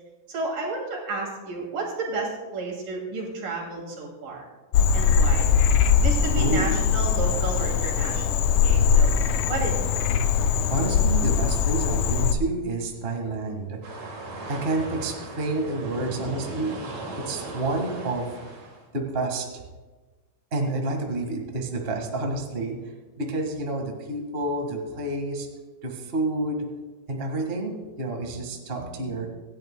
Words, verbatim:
So I want to ask you, what's the best place you- you've traveled so far and why? This could be national, local, or international. Okay, so what is it? Honestly, the best place I've been to is Thailand. I can't explain it in words, honestly. It's one of the best, and I'd like to believe it is the best, honestly, because you know the people, the place, the food, and everything. You know, it's just top tier.